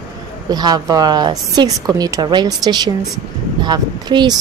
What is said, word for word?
We have uh, six commuter rail stations. We have three